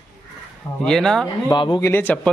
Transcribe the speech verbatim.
ये ना बाबू के लिए चप्पल